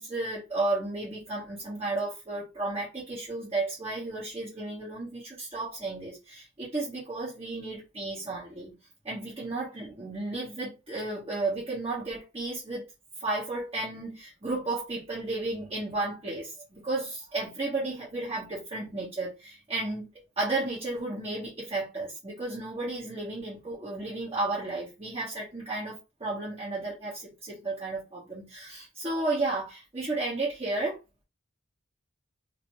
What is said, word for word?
uh, or maybe come some kind of uh, traumatic issues, that's why he or she is living alone, we should stop saying this. It is because we need peace only, and we cannot l- live with uh, uh, we cannot get peace with five or ten group of people living in one place, because everybody ha- will have different nature, and other nature would maybe affect us, because nobody is living into uh, living our life. We have certain kind of problem and other have sim- simple kind of problem. So yeah, we should end it here.